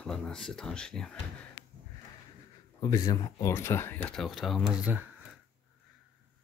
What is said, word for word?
Planla sizi tanışlayayım. Bu bizim orta yataq otağımızdır.